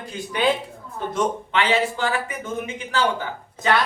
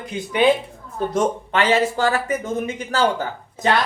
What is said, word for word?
खींचते तो दो पाई आर स्क्वायर रखते, दो दूनी कितना होता चार,